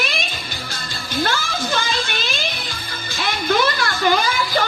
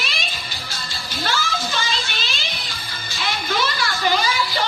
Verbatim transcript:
No fighting and do not go.